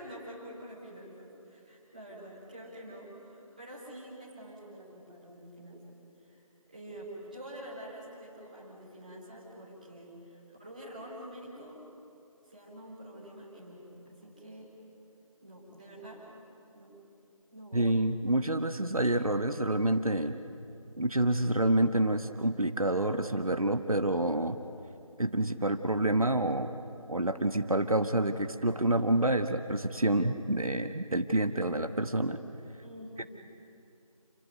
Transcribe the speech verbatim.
No fue culpa al final. La verdad, creo que no. Pero sí le estaba echando la culpa a los de finanzas. Eh, yo de verdad respeto a los de finanzas porque por un error numérico se arma un problema enorme. Así que no, de verdad, no, no voy. Y muchas veces hay errores, realmente, muchas veces realmente no es complicado resolverlo, pero el principal problema o, o la principal causa de que explote una bomba es la percepción de- del cliente o de la persona. Ujú.